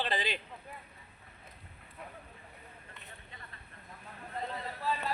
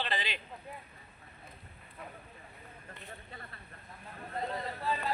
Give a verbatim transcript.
रे